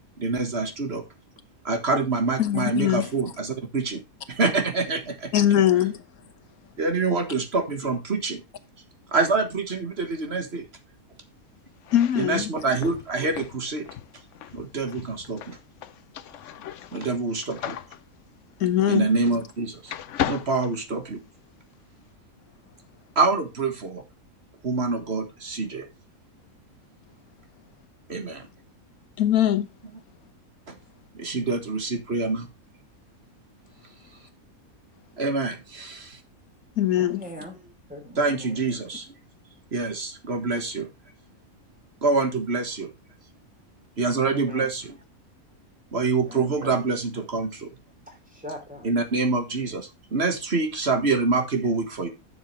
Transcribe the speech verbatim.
The next day I stood up. I carried my mic, my megaphone. I started preaching. Amen. The enemy want to stop me from preaching. I started preaching immediately the next day. Amen. The next month I heard, I heard a crusade. No devil can stop me. No devil will stop you. Amen. In the name of Jesus. No power will stop you. I want to pray for woman of God, C J. Amen. Amen. Is she there to receive prayer now? Amen. Amen. Yeah. Thank you, Jesus. Yes, God bless you. God wants to bless you. He has already blessed you. But He will provoke that blessing to come true. In the name of Jesus. Next week shall be a remarkable week for you.